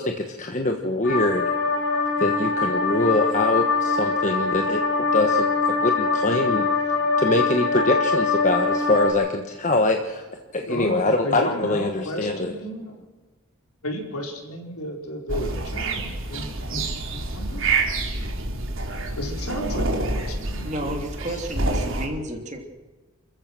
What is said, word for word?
I think it's kind of weird that you can rule out something that it doesn't, it wouldn't claim to make any predictions about, as far as I can tell. I anyway, I don't, I don't really understand it. Are you questioning the the, the religion? Because it sounds like it. No, of course, it means interpret.